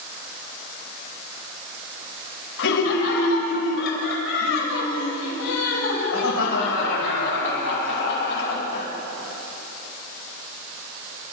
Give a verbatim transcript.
(no speech)